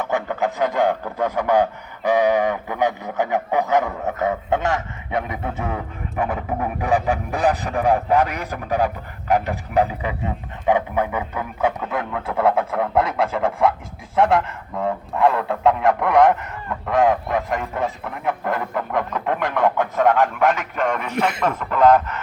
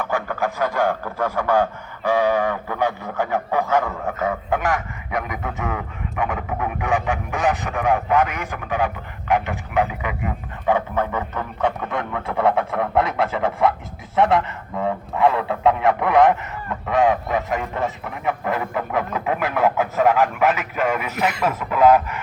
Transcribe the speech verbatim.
Dekat saja kerjasama uh, penagihkannya Kohar ke tengah yang dituju nomor punggung delapan belas saudara Fari, sementara kandas kembali ke para pemain berpengkap kemudian mencetakkan serang balik. Masih ada Faiz di sana. Halo datangnya bola kuasai bola sepenuhnya dari pengkap ke pemain melakukan serangan balik dari sektor sebelah